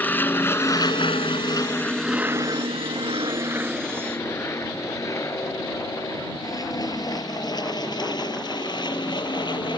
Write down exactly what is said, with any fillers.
(no speech)